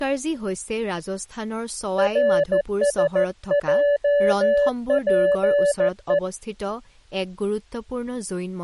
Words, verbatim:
পুষ্কাৰজী হৈছে ৰাজস্থানৰ ছৱাই মাধোপুৰ চহৰত থকা ৰণথম্বোৰ দুৰ্গৰ ওচৰত অৱস্থিত এক গুৰুত্বপূৰ্ণ জৈন মন্দিৰ।